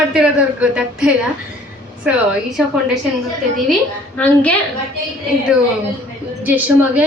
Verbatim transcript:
ಮಾಡ್ತಿರೋ ಗೊತ್ತಾಗ್ತಾ ಇಲ್ಲ. So Isha foundation ಗೊತ್ತಿದ್ದೀವಿ. ಹಂಗೆ ಇದು ಜಶುಮಗೆ